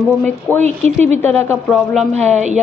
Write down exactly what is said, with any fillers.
वो में कोई किसी भी तरह का प्रॉब्लम है या